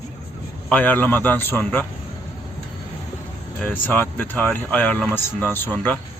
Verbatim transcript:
ayarlamadan sonra, e, saat ve tarih ayarlamasından sonra